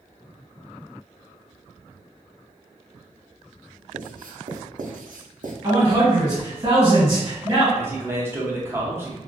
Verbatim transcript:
I want hundreds, thousands, now. As he glanced over the columns, he